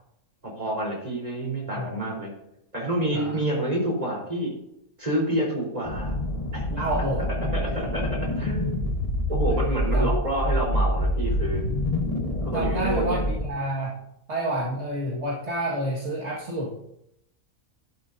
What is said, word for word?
พอๆกันเลยพี่ไม่ไม่ต่างกันมากเลยแต่ถ้ามีมีอย่างไรที่ถูกกว่าพี่ซื้อเบียร์ถูกกว่าเล่าโอ้โหมันเหมือนมันหลอกล่อให้เราเมานะพี่คือจำได้เลยว่าเบียร์ไต้หวันเลยวอดก้าเลยซื้อแอบสูต